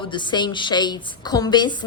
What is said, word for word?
the same shades convinced